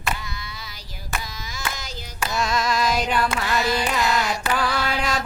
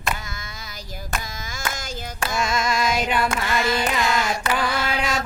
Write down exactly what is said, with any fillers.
ગાય ગાય રમાડ્યા ત્રણ